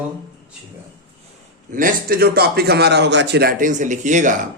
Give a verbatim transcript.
Next जो topic हमारा होगा अच्छी राइटिंग से लिखिएगा।